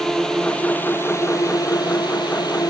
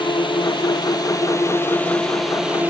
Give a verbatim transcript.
(no speech)